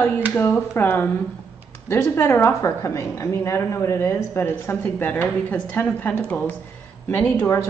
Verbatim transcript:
how you go from, there's a better offer coming. I mean, I don't know what it is, but it's something better, because Ten of Pentacles, many doors